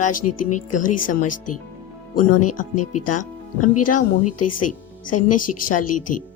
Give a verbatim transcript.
राजनीति में गहरी समझ थी। उन्होंने अपने पिता हम्बीराव मोहिते से सैन्य शिक्षा ली थी।